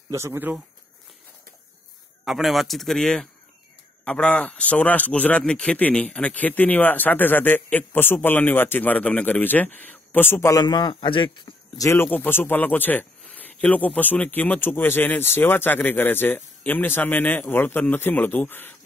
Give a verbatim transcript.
દર્શક મિત્રો, આપણે વાતચીત કરીએ આપણા સૌરાષ્ટ્ર ગુજરાતની ખેતીની અને ખેતીની સાથે સાથે એક પશુપાલનની વાતચીત મારે તમને કરવી છે. પશુપાલનમાં આજે જે લોકો પશુપાલકો છે એ લોકો પશુની કિંમત ચૂકવે છે, એને સેવા ચાકરી કરે છે, એમની સામે એને વળતર નથી મળતું.